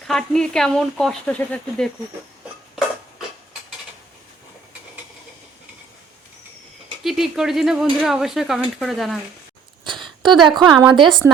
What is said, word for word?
খাটনির কেমন কষ্ট সেটা একটু দেখুক। কি ঠিক করেছি না বন্ধুরা অবশ্যই কমেন্ট করে জানাবে। তো দেখো আমাদের